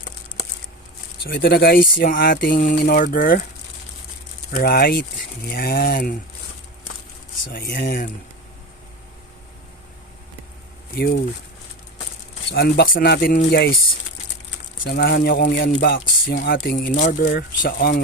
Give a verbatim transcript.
So ito na guys yung ating in order. Right. Ayan. So ayan. Yo. So unbox na natin guys. Samahan nyo akong i-unbox yung ating in order sa online.